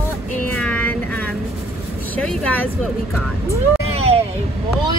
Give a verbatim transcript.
and um, show you guys what we got. Hey, boy.